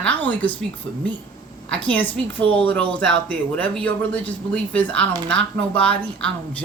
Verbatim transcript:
And I only could speak for me. I can't speak for all of those out there. Whatever your religious belief is, I don't knock nobody. I don't judge.